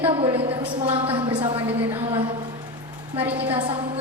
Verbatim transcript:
Kita boleh terus melangkah bersama dengan Allah. Mari kita sambut